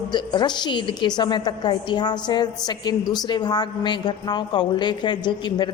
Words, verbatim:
रशीद के समय तक का इतिहास है। सेकंड दूसरे भाग में घटनाओं का उल्लेख है जो कि